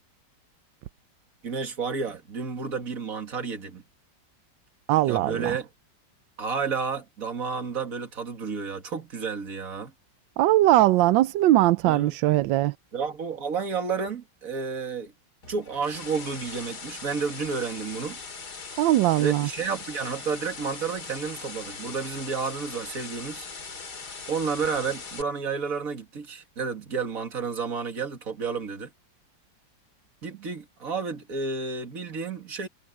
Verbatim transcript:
Güneş var ya dün burada bir mantar yedim. Allah Ya Allah. böyle hala damağımda böyle tadı duruyor ya. Çok güzeldi ya. Allah Allah. Nasıl bir Hı. mantarmış o hele? Ya bu Alanyalıların eee, çok aşık olduğu bir yemekmiş. Ben de dün öğrendim bunu. Allah Ve Allah. şey yaptık yani hatta direkt mantarı da kendimiz topladık. Burada bizim bir abimiz var sevdiğimiz. Onunla beraber buranın yaylalarına gittik. Dedi gel mantarın zamanı geldi toplayalım dedi. Gittik abi eee, bildiğin şey.